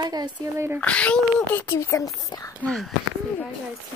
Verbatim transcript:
Bye guys, see you later. I need to do some stuff. Okay, say bye guys.